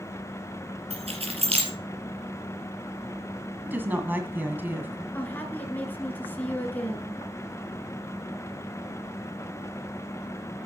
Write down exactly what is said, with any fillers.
He does not like the idea of it. How happy it makes me to see you again.